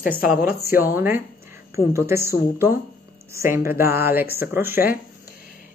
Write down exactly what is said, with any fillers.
Stessa lavorazione, punto tessuto, sempre da Alex Crochet,